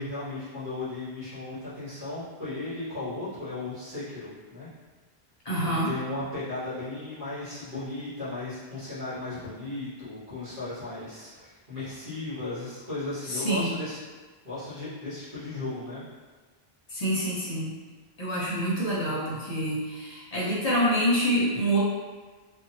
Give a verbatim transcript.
realmente, quando eu olhei, me chamou muita atenção, foi ele, qual outro? É o Sekiro, né? Uhum. Tem uma pegada bem mais bonita, mais, um cenário mais bonito, com histórias mais imersivas, coisas assim. Sim. Eu gosto desse, gosto de, desse tipo de jogo, né? Sim, sim, sim. Eu acho muito legal, porque é literalmente um outro